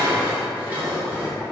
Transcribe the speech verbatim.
(no speech)